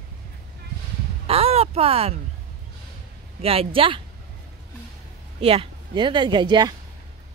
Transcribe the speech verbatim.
Lapar. Gajah. Iya, jadi tadi gajah.